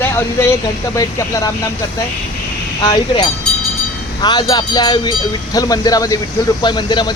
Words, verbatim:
और इधर एक घंटा बैठ के आपला रामनाम करताय. इकडे आज आपल्या वि विठ्ठल मंदिरामध्ये विठ्ठल रुक्माई मंदिरामध्ये